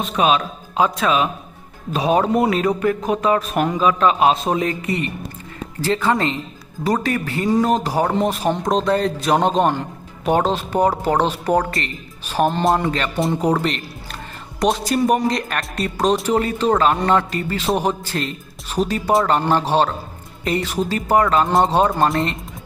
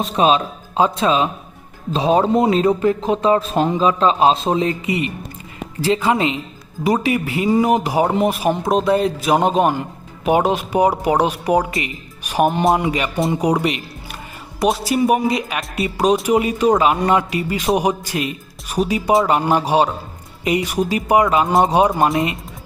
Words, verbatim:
নমস্কার। আচ্ছা, ধর্মনিরপেক্ষতার সংজ্ঞাটা আসলে কি? যেখানে দুটি ভিন্ন ধর্ম সম্প্রদায়ের জনগণ পরস্পর পরস্পরকে সম্মান জ্ঞাপন করবে। পশ্চিমবঙ্গে একটি প্রচলিত রান্নার টিভি শো হচ্ছে সুদীপার রান্নাঘর। এই সুদীপার রান্নাঘর মানে